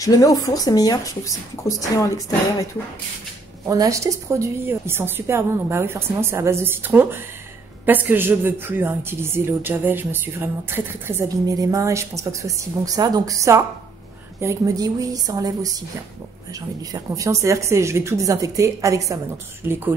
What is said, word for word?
Je le mets au four, c'est meilleur, je trouve que c'est plus croustillant à l'extérieur et tout. On a acheté ce produit, il sent super bon, donc bah oui forcément c'est à base de citron. Parce que je veux plus hein, utiliser l'eau de Javel, je me suis vraiment très très très abîmé les mains et je pense pas que ce soit si bon que ça. Donc ça, Eric me dit oui, ça enlève aussi bien. Bon, bah, j'ai envie de lui faire confiance, c'est-à-dire que je vais tout désinfecter avec ça maintenant, tous les colis.